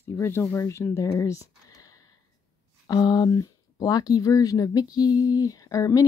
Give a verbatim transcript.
the original version. There's um blocky version of Mickey or Minnie